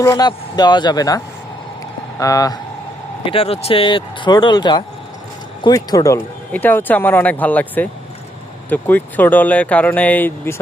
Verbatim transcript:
তুলনা দেওয়া যাবে না। এটার হচ্ছে থ্রোডলটা কুইক থ্রোডল, এটা হচ্ছে আমার অনেক ভালো লাগছে। তো কুইক থ্রোডলের কারণে এই বিষয়